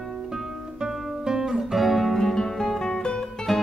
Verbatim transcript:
(no speech)